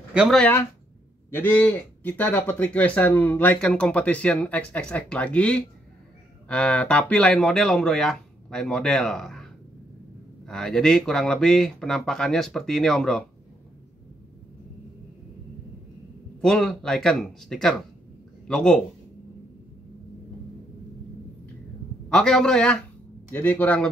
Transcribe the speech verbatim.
Oke bro ya. Jadi kita dapat requestan Lycan Competition X X X lagi. Uh, tapi lain model om bro ya. Lain model. Nah, jadi kurang lebih penampakannya seperti ini om bro. Full Lycan stiker logo. Oke om bro ya. Jadi kurang lebih